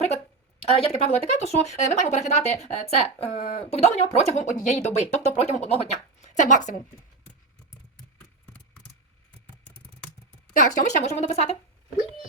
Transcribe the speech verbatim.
Приклад. Є таке правило етикету, що ми маємо переглядати це повідомлення протягом однієї доби, тобто протягом одного дня. Це максимум. Так, що ми ще можемо дописати?